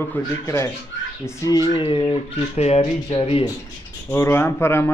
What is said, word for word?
को दिख रहा है इसी की तैयारी जारी है और वहाँ पर हम